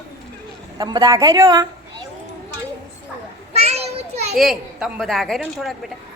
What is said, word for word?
તમે બધા આઘાઈ રહ્યો. હા એ તમે બધા આઘાઈ રહ્યો ને થોડાક બેટા.